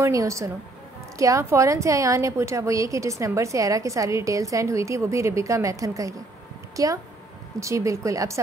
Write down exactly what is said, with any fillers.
और न्यूज़ सुनो। क्या? फ़ौरन से अयान ने पूछा। वो ये कि जिस नंबर से एरा की सारी डिटेल सेंड हुई थी वो भी रेबिका मैथन का ही। क्या? जी बिल्कुल। अब